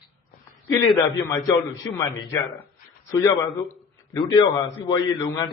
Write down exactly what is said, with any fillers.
ကိလေသာဖြစ်မှာကြောက်လို့ရှုမှတ်နေကြတာဆိုကြပါစို့လူတယောက်ဟာစီးပွားရေးလုပ်ငန်း